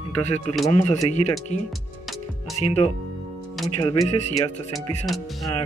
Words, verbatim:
Entonces pues lo vamos a seguir aquí haciendo muchas veces y hasta se empieza a